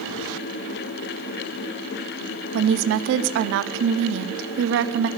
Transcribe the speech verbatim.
When these methods are not convenient, we recommend